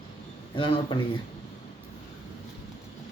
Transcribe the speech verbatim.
எல்லாம் நோட் பண்ணிங்க.